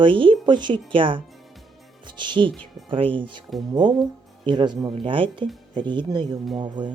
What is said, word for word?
свої почуття. Вчіть українську мову і розмовляйте рідною мовою.